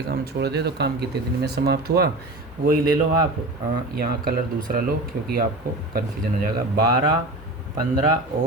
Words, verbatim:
काम छोड़ दे तो काम कितने दिन में समाप्त हुआ वही ले लो आप। यहाँ कलर दूसरा लो क्योंकि आपको कन्फ्यूजन हो जाएगा। बारह, पंद्रह और